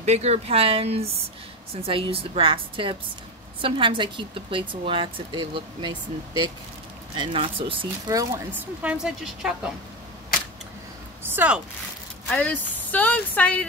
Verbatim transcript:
bigger pens, since I use the brass tips. Sometimes I keep the plates of wax if they look nice and thick and not so see-through, and sometimes I just chuck them. So, I was so excited